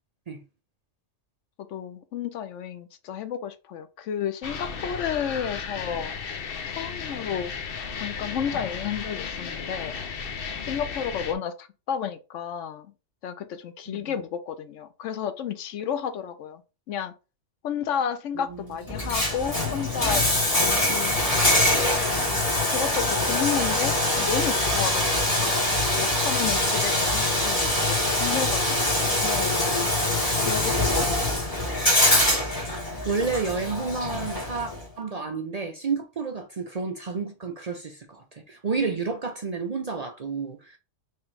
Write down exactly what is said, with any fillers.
네. 저도 혼자 여행 진짜 해 보고 싶어요. 그 싱가포르에서 처음으로 잠깐 혼자 여행한 적이 있었는데 싱가포르가 워낙 작다 보니까 제가 그때 좀 길게 묵었거든요. 그래서 좀 지루하더라고요. 그냥 혼자 생각도 많이 하고 혼자 음 그것저것 재밌는데 너무 좋아가지고 못하면은 집에 그냥 그 힘들거든요. 그래서 여기저기 원래 여행 혼자 하는 사람도 아닌데 싱가포르 같은 그런 작은 국가는 그럴 수 있을 것 같아. 오히려 유럽 같은 데는 혼자 와도